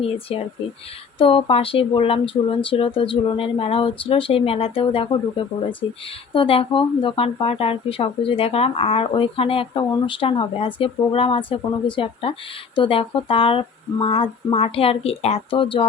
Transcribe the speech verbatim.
নিয়েছি আর কি। তো পাশেই বললাম ঝুলন ছিল, তো ঝুলনের মেলা হচ্ছিলো, সেই মেলাতেও দেখো ঢুকে পড়েছি। তো দেখো দোকানপাট আর কি সব কিছু দেখালাম। আর ওইখানে একটা অনুষ্ঠান হবে, আজকে প্রোগ্রাম আছে কোনো কিছু একটা। তো দেখো তার মা মাঠে আর কি এত জল